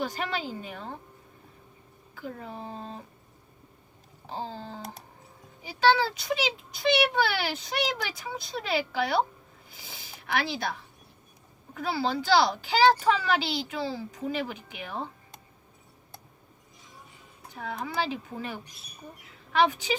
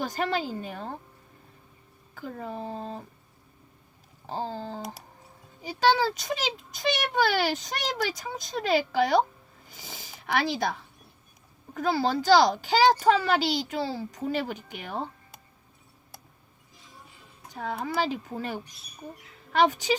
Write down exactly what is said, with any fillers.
또 세 마리 있네요. 그럼 어 일단은 출입 출입을 수입을 창출할까요? 아니다. 그럼 먼저 캐릭터 한 마리 좀 보내버릴게요. 자, 한 마리 보내고 아 칠